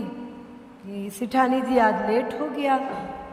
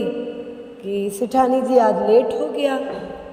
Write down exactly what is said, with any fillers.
कि सेठानी जी आज लेट हो गया।